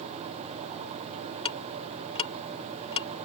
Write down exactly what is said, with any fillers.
(no speech)